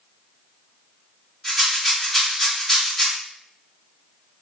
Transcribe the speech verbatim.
(no speech)